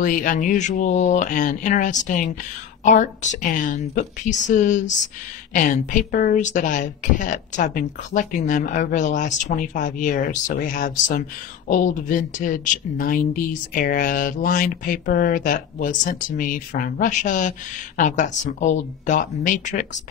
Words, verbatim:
really unusual and interesting art and book pieces and papers that I've kept. I've been collecting them over the last twenty-five years. So we have some old vintage nineties era lined paper that was sent to me from Russia. And I've got some old dot matrix